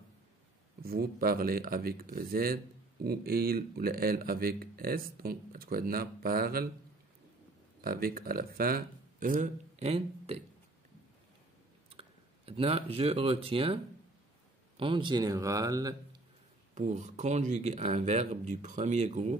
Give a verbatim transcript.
vous parlez avec E Z ou il ou elle avec S. Donc, on parle avec à la fin E N T. Maintenant, je retiens en général pour conjuguer un verbe du premier groupe,